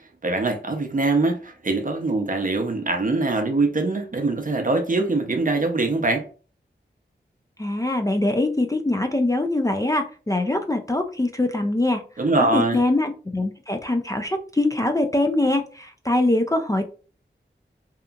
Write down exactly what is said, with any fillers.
Vậy bạn ơi, ở Việt Nam á, thì nó có cái nguồn tài liệu hình ảnh nào để uy tín á, để mình có thể là đối chiếu khi mà kiểm tra dấu điện không bạn? À, bạn để ý chi tiết nhỏ trên dấu như vậy á, là rất là tốt khi sưu tầm nha. Đúng Ở Việt rồi, Nam á, thì bạn có thể tham khảo sách chuyên khảo về tem nè, tài liệu của hội